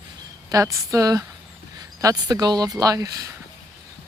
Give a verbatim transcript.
That's the, that's the goal of life.